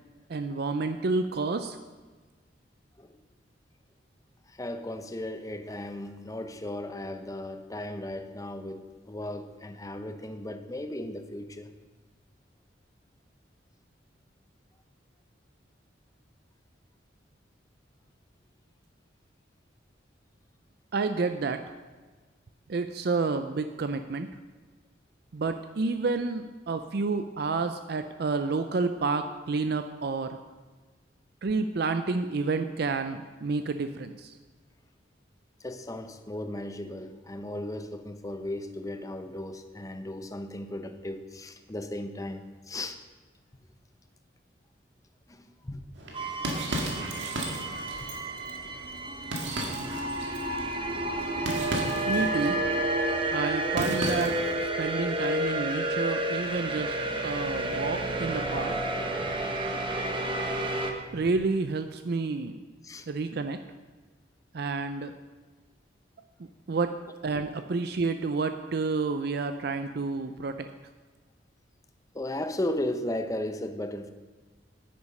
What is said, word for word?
Environmental cause. Have considered it. I am not sure I have the time right now with work and everything, but maybe in the future. I get that. It's a big commitment. But even a few hours at a local park cleanup or tree planting event can make a difference. That sounds more manageable. I'm always looking for ways to get outdoors and do something productive at the same time. Me too. I find that spending time in nature, even just a walk in the park, really helps me reconnect and what and appreciate what uh, we are trying to protect. Oh, absolutely, it's like a reset button